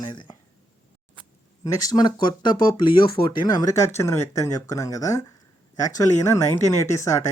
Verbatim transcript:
అనేది. నెక్స్ట్ మన కొత్త పోప్ లియో ఫోర్టీన్ అమెరికాకి చెందిన వ్యక్తి అని చెప్పుకున్నాం కదా. యాక్చువల్లీ ఈయన నైన్టీన్ ఎయిటీస్ ఆ టైం